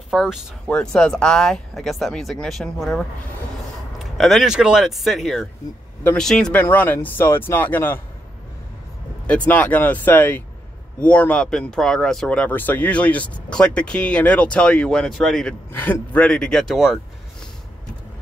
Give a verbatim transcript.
first where it says I. I guess that means ignition, whatever. And then you're just gonna let it sit here. The machine's been running, so it's not gonna it's not gonna say warm up in progress or whatever. So usually just click the key and it'll tell you when it's ready to ready to get to work.